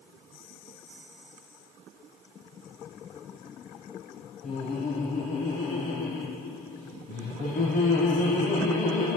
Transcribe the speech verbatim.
Mm-hmm.